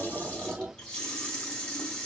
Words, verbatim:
(no speech)